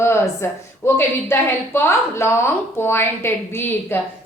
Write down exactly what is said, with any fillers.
With the help of long pointed beak.